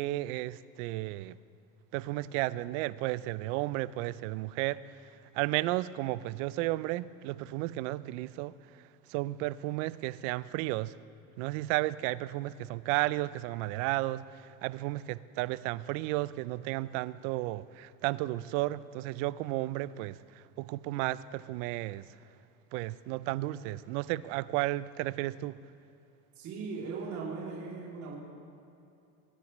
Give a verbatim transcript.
este, perfumes quieras vender. Puede ser de hombre, puede ser de mujer. Al menos, como pues yo soy hombre, los perfumes que más utilizo son perfumes que sean fríos. No sé si sabes que hay perfumes que son cálidos, que son amaderados. Hay perfumes que tal vez sean fríos, que no tengan tanto, tanto dulzor. Entonces yo como hombre pues ocupo más perfumes pues no tan dulces. No sé a cuál te refieres tú. Sì, è una buona, è una